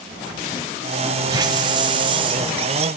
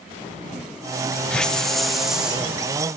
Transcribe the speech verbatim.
(no speech)